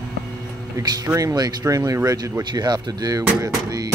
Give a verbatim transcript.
extremely, extremely rigid, what you have to do with the